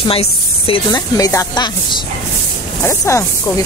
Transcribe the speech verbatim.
mais cedo, né? No meio da tarde. Olha só, couve